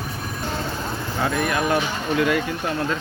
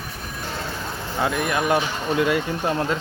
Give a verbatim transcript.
আর এই আল্লাহর ওলিরাই কিন্তু আমাদের